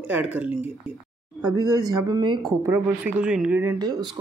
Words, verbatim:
Add कर लेंगे। अभी गाइस यहाँ पे मैं खोपरा बर्फ़ी का जो इंग्रेडिएंट है उसको